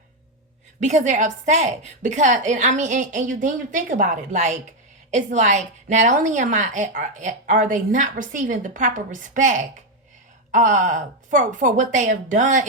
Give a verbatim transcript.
Because they're upset. Because, and I mean, and, and you then you think about it, like, it's like, not only am I, are, are they not receiving the proper respect uh, for, for what they have done